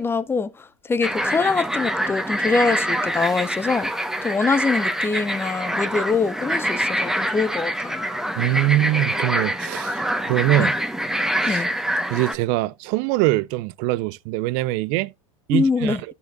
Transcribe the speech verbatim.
하고 되게 그 컬러 같은 것도 좀 조절할 수 있게 나와 있어서 좀 원하시는 느낌이나 무드로 꾸밀 수 있어서 좀 좋을 것 같아요. 음, 좋네요. 그러면 네. 이제 제가 선물을 좀 골라주고 싶은데 왜냐면 이게 이 음, 주년 네.